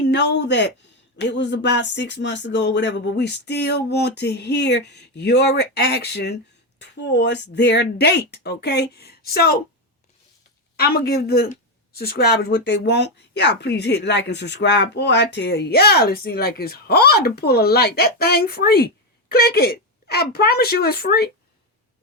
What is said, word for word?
know that it was about six months ago or whatever, but we still want to hear your reaction towards their date, okay? So I'm going to give the subscribers what they want. Y'all please hit like and subscribe. Boy, I tell y'all, it seems like it's hard to pull a like. That thing free. Click it. I promise you it's free.